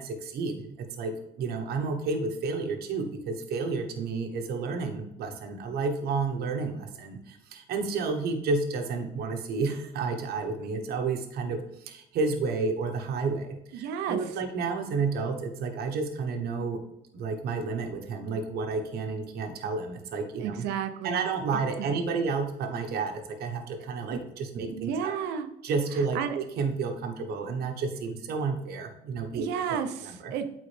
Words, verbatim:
succeed. It's like, you know, I'm okay with failure too, because failure to me is a learning lesson, a lifelong learning lesson. And still, he just doesn't want to see eye to eye with me. It's always kind of his way or the highway. So it's Yes. like now as an adult, it's like I just kind of know like my limit with him, like what I can and can't tell him. It's like, you know, and I Exactly. don't lie to Exactly. anybody else but my dad. It's like I have to kind of like just make things up Yeah. just to like And make him feel comfortable. And that just seems so unfair, you know, being a family yes, member. it